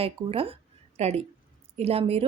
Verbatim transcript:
కూర రెడీ. ఇలా మీరు